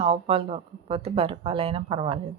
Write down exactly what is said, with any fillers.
ఆవు పాలు దొరకకపోతే బర్రె పాలైనా పర్వాలేదు.